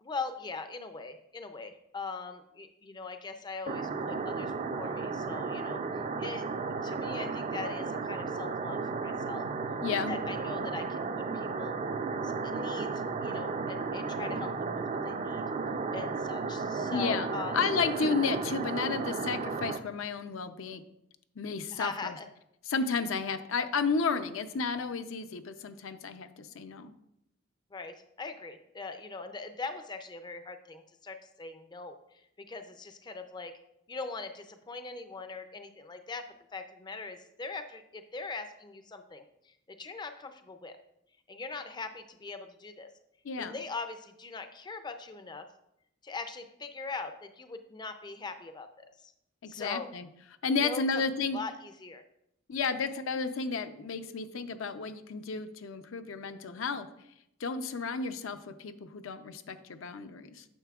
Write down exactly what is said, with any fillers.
Well, yeah, in a way, in a way. Um, y you know, I guess I always put others before me, so, you know, it to me, I think that is a kind of self-love for myself, is Yeah. that I know that I can put people's needs, you know, and and try to help them with what they need and such. So, Yeah. I um like doing that too, but not at the sacrifice where my own well-being may suffer. Sometimes I have I I'm learning, it's not always easy, but sometimes I have to say no. Right, I agree. Uh, you know, and th that was actually a very hard thing to start to say no, because it's just kind of like, you don't wanna disappoint anyone or anything like that, but the fact of the matter is, they're after if they're asking you something that you're not comfortable with, and you're not happy to be able to do this, then Yeah. they obviously do not care about you enough to actually figure out that you would not be happy about this. So, Exactly. And that's no comes another a thing lot easier. Yeah, that's another thing that makes me think about what you can do to improve your mental health. Don't surround yourself with people who don't respect your boundaries.